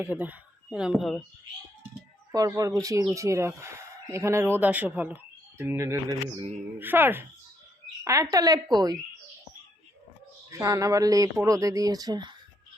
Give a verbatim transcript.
রেখে দে এরকমভাবে পরপর গুছিয়ে গুছিয়ে রাখ, এখানে রোদ আসে ভালো। সর, আর একটা লেপ কই? শান আবার লেপ রোদে দিয়েছে।